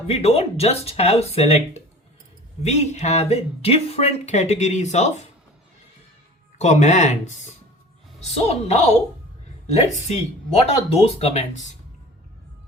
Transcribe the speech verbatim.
we don't just have select. We have a different categories of commands. So now let's see what are those commands.